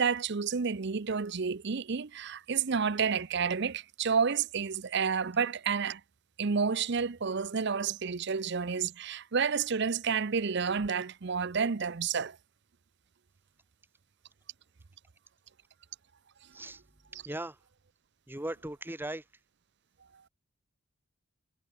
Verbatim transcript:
that choosing the NEET or J E E is not an academic choice, is uh, but an emotional, personal, or spiritual journeys where the students can be learned that more than themselves. Yeah, you are totally right.